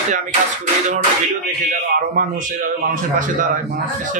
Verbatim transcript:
আমি কাজ করি এই ধরনের ভিডিও দেখে যারা আরো মানুষ এভাবে মানুষের পাশে দাঁড়ায়, মানুষকে